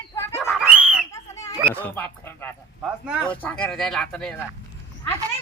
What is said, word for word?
बाप करणार. बस ना. साखर द्यायला आता नाही.